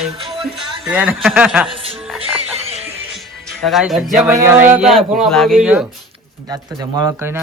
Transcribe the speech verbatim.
Yan. તો guys જગ્યા ભાઈ ભૂખ લાગી ગયો. આજ તો જમવાનું કઈ